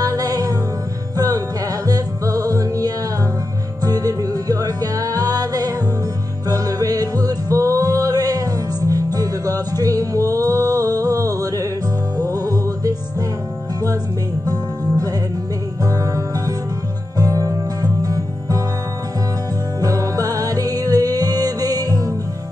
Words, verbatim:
From California to the New York Island, from the Redwood Forest to the Gulf Stream waters. Oh, this land was made for you and me.